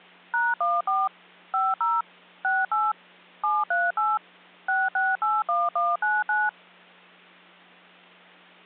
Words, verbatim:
(no speech)